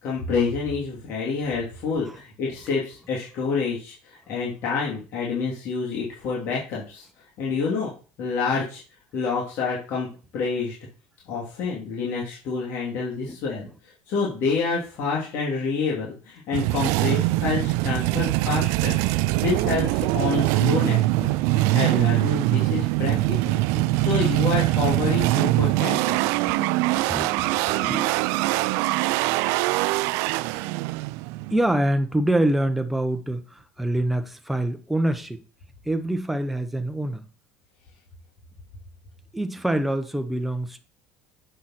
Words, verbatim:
Comparison is very helpful. It saves storage and time. Admins use it for backups. And you know, large logs are compressed often. Linux tool handle this well. So they are fast and reliable, and compressed files transfer faster. This helps on Zonet and learning. This is practice. So you are covering your Yeah, and today I learned about uh, a Linux file ownership. Every file has an owner. Each file also belongs